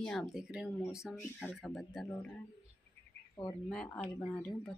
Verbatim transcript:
ये आप देख रहे हो मौसम हल्का बदल हो रहा है और मैं आज बना रही हूँ